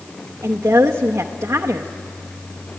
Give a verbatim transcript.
and those who have daughters